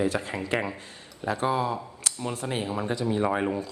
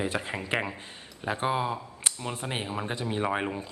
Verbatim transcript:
จากแข็งแกร่งแล้วก็มนต์เสน่ห์ของมันก็จะมีรอยลง